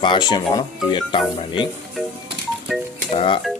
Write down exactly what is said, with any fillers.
ပါရှင်ပေါ့နော်သူရဲ့တောင်ပန်လေးဒါက